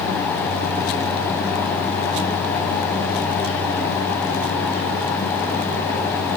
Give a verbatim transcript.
(no speech)